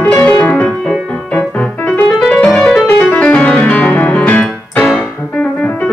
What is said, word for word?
(no speech)